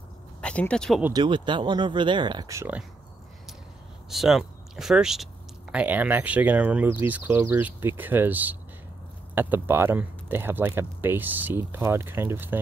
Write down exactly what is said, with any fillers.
I think that's what we'll do with that one over there, actually. So, first, I am actually going to remove these clovers because at the bottom, they have like a base seed pod kind of thing.